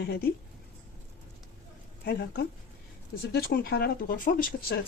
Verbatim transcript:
هذه بحال هكا. الزبده تكون بحراره الغرفه باش كت